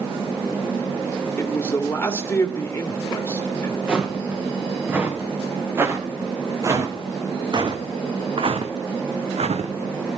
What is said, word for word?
It was the last day of the inquest.